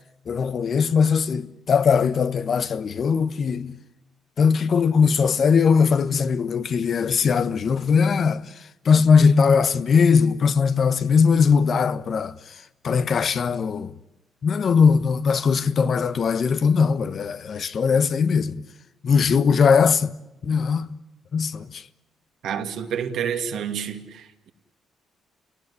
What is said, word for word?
Eu não conheço, mas assim, dá pra ver pela temática do jogo que. Tanto que quando começou a série, eu, eu falei com esse amigo meu que ele é viciado no jogo. Eu falei, ah, o personagem tal é assim mesmo, o personagem tal é assim mesmo, ou eles mudaram pra, pra encaixar no, não é no, no- no- nas coisas que estão mais atuais. E ele falou, não, velho, é- a história é essa aí mesmo. No jogo já é assim. Ah, interessante. Cara, super interessante.